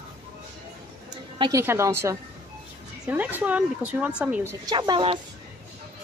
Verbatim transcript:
Maar ik ga dansen. See you next one, because we want some music. Ciao, Bellas!